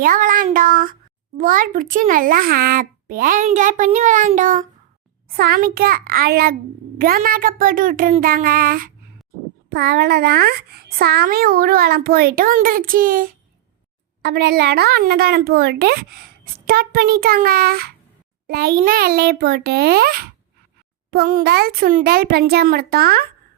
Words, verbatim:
விளாண்டோம். பால் பிடிச்சி நல்லா ஹாப்பியாக என்ஜாய் பண்ணி விளாண்டோம். சாமிக்கு அழகாக மேக்கப் போட்டு விட்டுருந்தாங்க. அவ்வளோதான், சாமி ஊர்வலம் போயிட்டு வந்துருச்சு. அப்புறம் எல்லாரும் அன்னதானம் போட்டு ஸ்டார்ட் பண்ணிட்டாங்க. லைனாக எல்லையை போட்டு பொங்கல், சுண்டல், பஞ்சாமிர்தம்